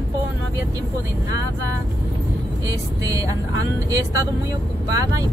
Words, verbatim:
No había tiempo de nada. Este, han, han, he estado muy ocupada y